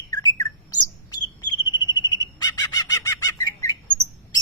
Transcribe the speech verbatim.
(no speech)